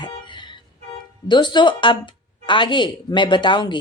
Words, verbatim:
है। दोस्तों अब आगे मैं बताऊंगी